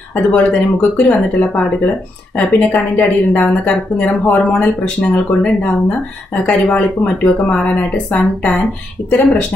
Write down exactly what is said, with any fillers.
അതുപോലെ തന്നെ മുഖക്കുരു വന്നിട്ടുള്ള പാടുകൾ, പിന്നെ കണ്ണിൻ്റെ അടിയിൽ ഉണ്ടാകുന്ന കറുപ്പ് നിറം ഹോർമോണൽ പ്രശ്നങ്ങൾ കൊണ്ട് ഉണ്ടാകുന്ന കരിവാളിപ്പും മറ്റുമൊക്കെ മാറാനായിട്ട് സൺ ടാൻ ഇത്തരം പ്രശ്നങ്ങൾ